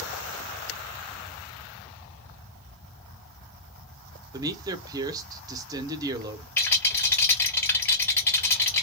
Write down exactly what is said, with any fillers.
Beneath their pierced, distended earlobe,